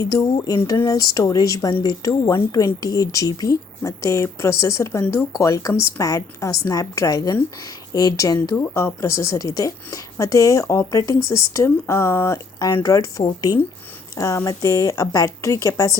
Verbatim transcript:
ಇದು internal storage ಬಂದ್ಬಿಟ್ಟು one twenty eight G B ಮತ್ತು ಪ್ರೊಸೆಸರ್ ಬಂದು Qualcomm ಸ್ಪ್ಯಾಡ್ snap dragon eight ಜೆನ್ದು processor ಇದೆ. ಮತ್ತು ಆಪ್ರೇಟಿಂಗ್ ಸಿಸ್ಟಮ್ ಆ್ಯಂಡ್ರಾಯ್ಡ್ ಫೋರ್ಟೀನ್ ಮತ್ತು ಬ್ಯಾಟ್ರಿ ಕೆಪಾಸಿಟಿ